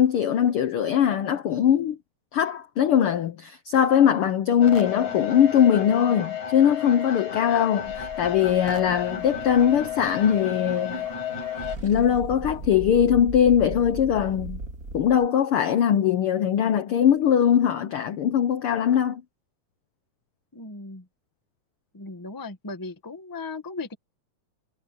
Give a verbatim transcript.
triệu, năm triệu rưỡi à, nó cũng thấp. Nói chung là so với mặt bằng chung thì nó cũng trung bình thôi, chứ nó không có được cao đâu. Tại vì làm tiếp tân khách sạn thì lâu lâu có khách thì ghi thông tin vậy thôi, chứ còn cũng đâu có phải làm gì nhiều, thành ra là cái mức lương họ trả cũng không có cao lắm đâu. Ừ. Ừ, đúng rồi, bởi vì cũng uh, cũng vì